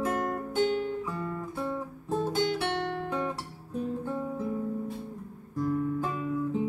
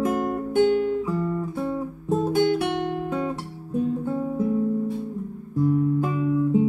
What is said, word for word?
(no speech)